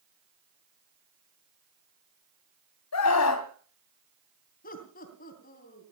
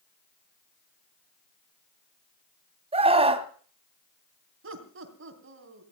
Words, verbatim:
(no speech)